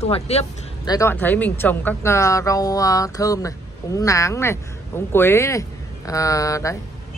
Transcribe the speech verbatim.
thu hoạch tiếp. Đây các bạn thấy mình trồng các uh, rau uh, thơm này, húng náng này, húng quế này, uh, đấy